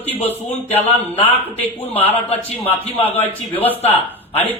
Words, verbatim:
बसून त्याला नाक टेकून महाराष्ट्राची माफी मागायची व्यवस्था आणि